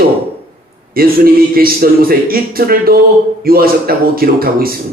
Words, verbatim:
예수님이 계시던 곳에 이틀을 더 유하셨다고 기록하고 있습니다.